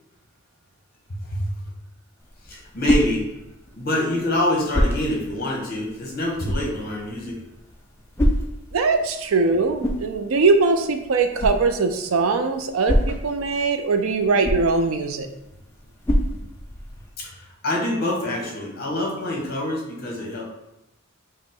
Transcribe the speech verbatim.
Maybe, but you could always start again if you wanted to. It's never too late to learn music. That's true. Do you mostly play covers of songs other people made, or do you write your own music? I do both actually. I love playing covers because it help.